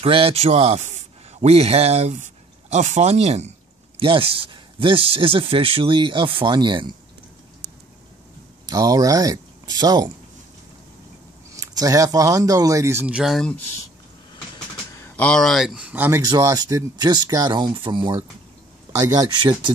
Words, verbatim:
scratch off, we have a Funyun. Yes, this is officially a Funyun. All right, so it's a half a hundo, ladies and germs. All right, I'm exhausted. Just got home from work. I got shit to